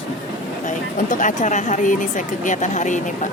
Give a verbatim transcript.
Baik, untuk acara hari ini, saya kegiatan hari ini Pak.